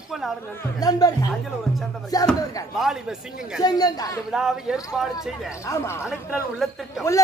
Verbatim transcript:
நண்பர்கள் வாலிப சிங்கங்கள் இந்த விழாவை ஏற்பாடு செய்த அனைத்து உள்ளத்திற்கு